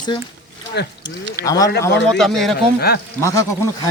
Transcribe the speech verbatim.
আমার আমার মত আমি এরকম মাখা কখনো খাই